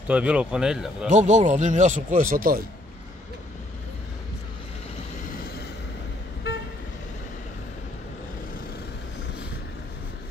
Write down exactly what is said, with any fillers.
To je bilo u ponedjeljak, da? Dobro, dobro, ali nije mi jasno ko je sad taj.